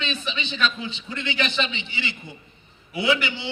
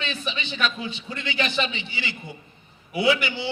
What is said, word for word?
bishika kuri rirya shami iriko ubundi